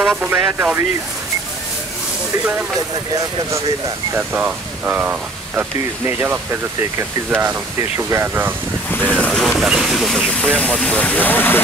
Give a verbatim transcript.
dopo meteo, víz. Tehát a, a, a tűz négy alapvezetéken, tizenhárom T-sugárral az oltások tudatos a folyamatban.